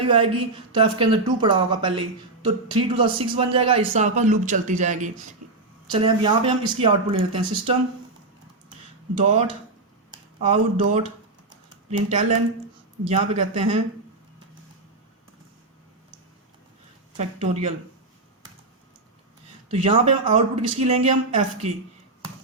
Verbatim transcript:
Value आएगी तो F के अंदर टू पड़ा होगा पहले ही, तो थ्री टू द सिक्स बन जाएगा। इससे आपके पास लूप चलती जाएगी। चलें अब यहाँ पे हम इसकी आउटपुट ले लेते हैं, system dot out dot println, यहाँ पे कहते हैं फैक्टोरियल। तो यहाँ पे हम आउटपुट किसकी लेंगे, हम एफ की।